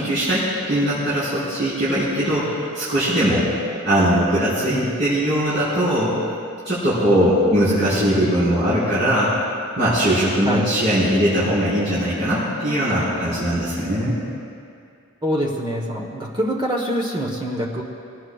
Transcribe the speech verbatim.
究したいってんだったらそっち行けばいいけど、少しでもあのぐらついてるようだと、ちょっとこう難しい部分もあるから、まあ就職もはい。視野に入れた方がいいんじゃないかなっていうような感じなんですよね。そうですね、その学部から修士の進学